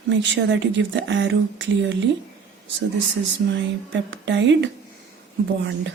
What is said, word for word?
make sure that you give the arrow clearly. So this is my peptide bond.